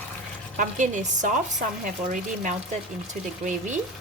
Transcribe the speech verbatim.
Pumpkin is soft. Some have already melted into the gravy.